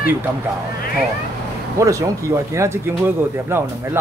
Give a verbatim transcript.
你有感觉哦？我就想奇怪，今仔这间火锅店哪有两个老